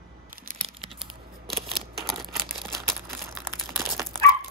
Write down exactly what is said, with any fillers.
(no speech)